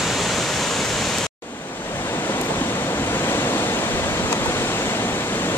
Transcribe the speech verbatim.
(no speech)